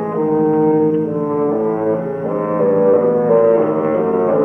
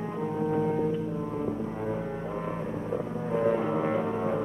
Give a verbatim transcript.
(no speech)